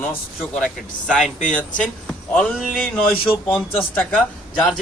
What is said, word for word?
নষ্ট করা একটা ডিজাইন পেয়ে যাচ্ছেন অনলি নয়শো পঞ্চাশ টাকা। যার